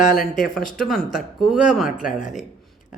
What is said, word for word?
అంటే ఫస్ట్ మనం తక్కువగా మాట్లాడాలి.